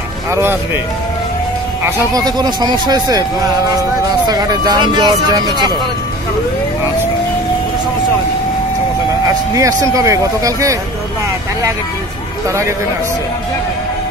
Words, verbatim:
আরো আসবে। আসার পথে কোনো সমস্যা হয়েছে? রাস্তাঘাটে যানজট জ্যামে ছিল? সমস্যা না। নিয়ে আসছেন কবে? গতকালকে? তার আগের দিনে আসছে।